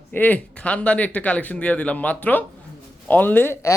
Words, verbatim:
এ খানদানি একটা কালেকশন দিয়ে দিলাম মাত্র অনলি